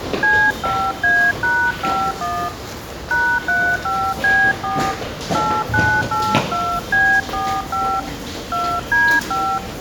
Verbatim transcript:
(no speech)